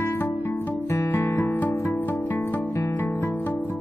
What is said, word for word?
(no speech)